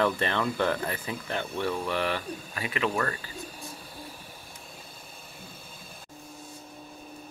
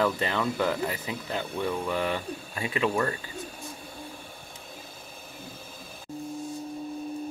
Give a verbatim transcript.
down, but I think that will, uh, I think it'll work.